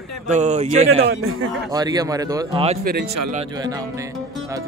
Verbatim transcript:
तो ये है। और ये हमारे दोस्त आज फिर इंशाल्लाह जो है ना हमने